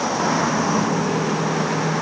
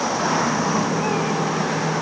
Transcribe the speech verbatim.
(no speech)